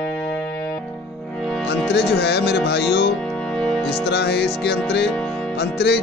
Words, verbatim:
अंतरे जो है मेरे भाइयों इस तरह है, इसके अंतरे अंतरे